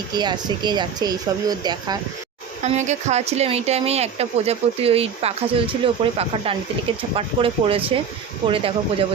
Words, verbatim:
কে আসছে কে যাচ্ছে এইসবই ওর দেখার। আমি ওকে খাওয়াচ্ছিলাম, এই টাইমেই একটা প্রজাপতি ওই পাখা চলছিল ওপরে, পাখার ডান্ডিতে লেগে ঝাপাট করে পড়েছে, পড়ে দেখো প্রজাপতি